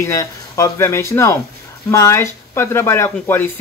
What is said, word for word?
né? Obviamente não. Mas para trabalhar com qualificação